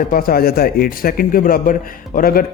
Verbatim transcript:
पास आ जाता है eight second के बराबर। और अगर